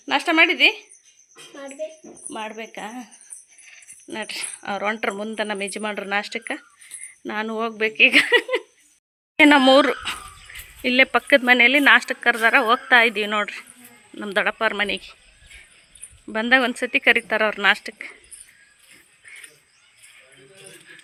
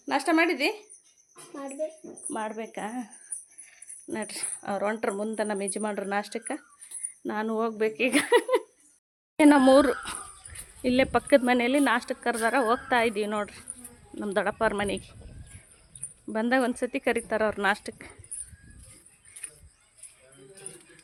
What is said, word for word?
ನಾಷ್ಟ ಮಾಡಿದಿ? ಮಾಡಬೇಕಾ? ನೋಡ್ರಿ ಅವ್ರು ಹೊಂಟ್ರ ಮುಂದೆ ನಮ್ಮ ಯಜಮಾನ್ರು ನಾಷ್ಟಕ್ಕೆ. ನಾನು ಹೋಗ್ಬೇಕೀಗ. ನಮ್ಮೂರು ಇಲ್ಲೇ ಪಕ್ಕದ ಮನೆಯಲ್ಲಿ ನಾಷ್ಟಕ್ಕೆ ಕರೆದಾರ, ಹೋಗ್ತಾ ಇದ್ದೀವಿ ನೋಡ್ರಿ ನಮ್ಮ ದೊಡ್ಡಪ್ಪವ್ರ ಮನೆಗೆ. ಬಂದಾಗ ಒಂದು ಸತಿ ಕರೀತಾರೆ ಅವ್ರು ನಾಷ್ಟಕ್ಕೆ.